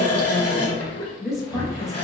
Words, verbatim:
And this podcast